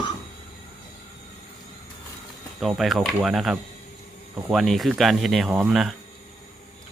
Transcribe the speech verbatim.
ต่อไปข้าวคั่วนะครับข้าวคั่วนี่คือการเฮ็ดให้หอมนะ